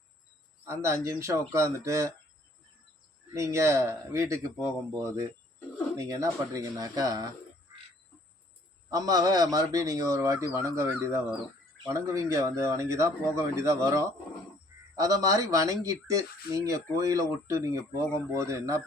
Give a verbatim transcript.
அந்த அஞ்சு நிமிஷம் உட்காந்துட்டு நீங்கள் வீட்டுக்கு போகும்போது நீங்கள் என்ன பண்ணுறீங்கன்னாக்கா, அம்மாவை மறுபடியும் நீங்கள் ஒரு வாட்டி வணங்க வேண்டியதாக வரும். வணங்குவீங்க, வந்து வணங்கி தான் போக வேண்டியதாக வரும். அதை மாதிரி வணங்கிட்டு நீங்கள் கோயிலை விட்டு நீங்கள் போகும்போது என்ன